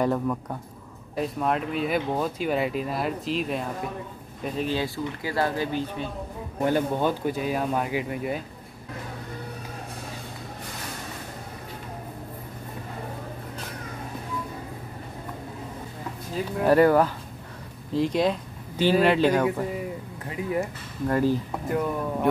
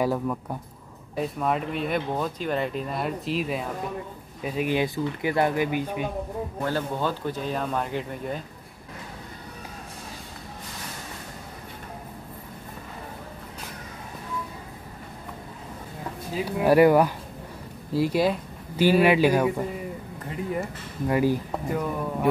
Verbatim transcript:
I love Mecca. Smart में जो है बहुत सी वैराइटीज़ हैं, हर चीज़ है यहाँ पे। जैसे कि ये सूटकेस आ गए बीच में, मतलब बहुत कुछ है यहाँ मार्केट में जो है। एक अरे वाह, ये क्या है? तीन मिनट लिखा है ऊपर। घड़ी है, घड़ी जो